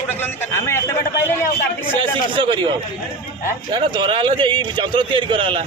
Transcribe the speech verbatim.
आमे एते बट पाइले नि आ कार्तिक से शिक्षा करियो एटा धरा हला जे ई यंत्र तयारी कराला